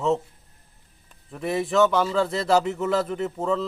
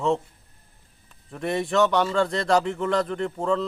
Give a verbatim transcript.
হোক। যদি এইসব আমরা যে দাবিগুলা যদি পূরণ